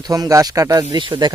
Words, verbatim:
প্রথম ঘাস কাটার দৃশ্য দেখা